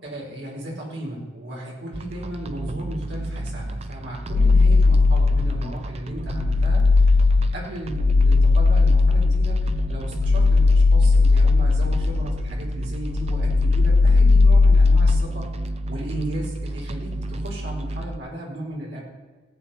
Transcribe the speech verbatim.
آآ يعني ذات قيمة، وهيكون ليه دايمًا منظور مختلف هيساعدك، فمع كل نهاية مرحلة من المراحل اللي أنت عملتها قبل ال الانتقال بقى لمرحلة جديدة، لو استشرت الأشخاص اللي هم ذوي خبرة في الحاجات اللي زي دي وأكدوا لك، ده هيديك نوع من أنواع الثقة والإنجاز اللي يخلّيك تخش على المرحلة اللي بعدها بنوع من الأمل.